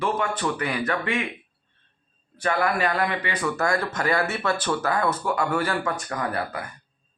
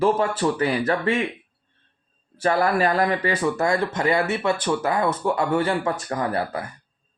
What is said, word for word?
दो पक्ष होते हैं। जब भी चालान न्यायालय में पेश होता है, जो फरियादी पक्ष होता है उसको अभियोजन पक्ष कहा जाता है।